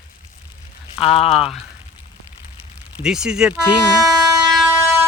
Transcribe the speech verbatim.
uh, this is a thing